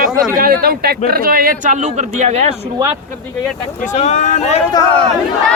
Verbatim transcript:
दिखा देता हूँ। ट्रैक्टर जो है ये चालू कर दिया गया है, शुरुआत कर दी गई है ट्रैक्टर।